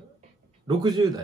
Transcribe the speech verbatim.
ろくじゅう代